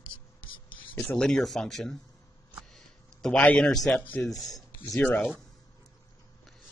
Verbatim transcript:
It's a linear function. The y-intercept is zero.